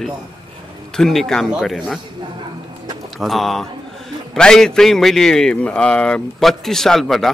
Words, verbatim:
थुन्ने काम गरेन। प्राय चाहिँ मैले बत्तीस सालबाट